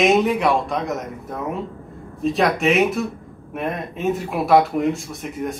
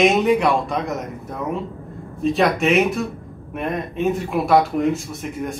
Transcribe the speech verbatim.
bem legal, tá, galera? Então, fique atento, né? Entre em contato com ele se você quiser